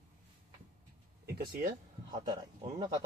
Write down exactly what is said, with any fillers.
එකසිය හතරයි. ඔන්න